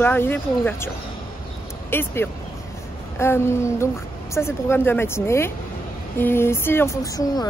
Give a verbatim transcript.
On va arriver pour l'ouverture. Espérons. Euh, donc ça c'est le programme de la matinée. Et si en fonction